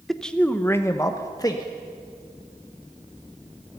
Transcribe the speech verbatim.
Did you ring him up? Think.